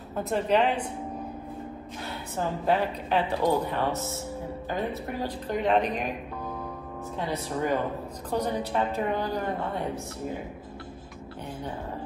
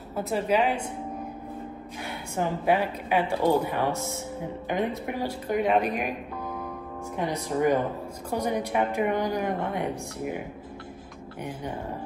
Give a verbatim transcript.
What's up, guys? So I'm back at the old house and everything's pretty much cleared out of here. It's kind of surreal. It's closing a chapter on our lives here. And uh